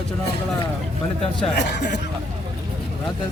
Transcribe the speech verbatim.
ಚುನಾವಣೆಗಳ ಫಲಿತಾಂಶ